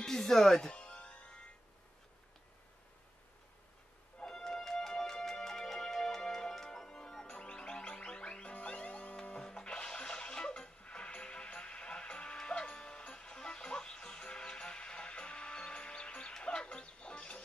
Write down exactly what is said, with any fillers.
épisode.